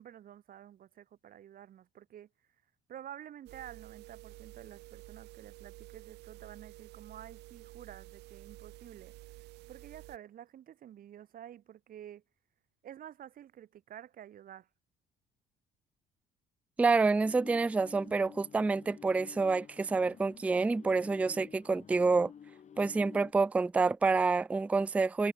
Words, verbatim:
siempre nos vamos a dar un consejo para ayudarnos, porque probablemente al noventa por ciento de las personas que le platiques esto te van a decir como, ay, sí, juras de que imposible. Porque ya sabes, la gente es envidiosa y porque es más fácil criticar que ayudar. Claro, en eso tienes razón, pero justamente por eso hay que saber con quién y por eso yo sé que contigo pues siempre puedo contar para un consejo y